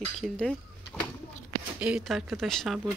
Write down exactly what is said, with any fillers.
şekilde. Evet arkadaşlar, burada